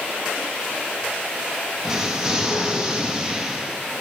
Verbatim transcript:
(no speech)